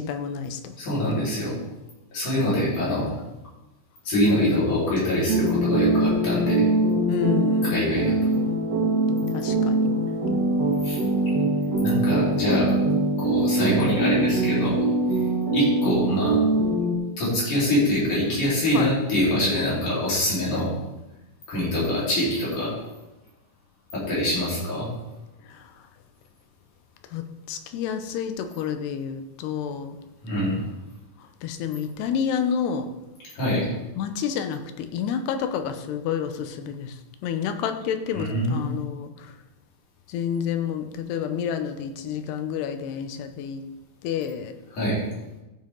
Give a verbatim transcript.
心配もないしと。そうなんですよ。そういうのであの次の移動が遅れたりすることがよくあったんで、うん、海外だと。確かに。なんかじゃあこう最後にあれですけど、一個まあとっつきやすいというか行きやすいなっていう場所でなんかおすすめの国とか地域とかあったりしますか？とっつきやすいところで言うと、うん、私でもイタリアの町じゃなくて田舎とかがすごいおすすめです。まあ、田舎って言っても、うん、あの全然もう例えばミラノでいちじかんぐらい電車で行って、はい、